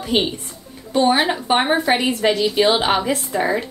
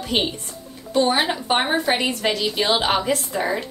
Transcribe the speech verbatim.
Peas. Born Farmer Freddy's Veggie Field August third.